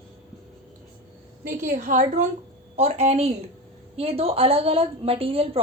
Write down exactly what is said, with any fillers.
देखिए हार्ड्रोन और एनील्ड ये दो अलग अलग मटेरियल